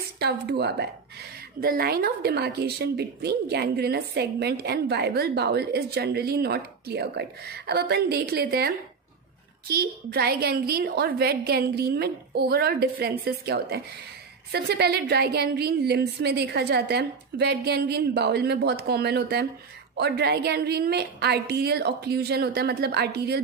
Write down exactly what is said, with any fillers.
stuffed हुआ है. The line of demarcation between gangrenous segment and viable bowel is generally not clear cut. अब अपन देख लेते हैं कि ड्राई गैंग्रीन और वेट गैंग्रीन में ओवरऑल डिफरेंसेस क्या होते हैं. सबसे पहले ड्राई गैंग्रीन लिम्स में देखा जाता है, वेट गैंग्रीन बाउल में बहुत कॉमन होता है, और ड्राई गैंग्रीन में आर्टीरियल ऑक्लूजन होता है, मतलब आर्टीरियल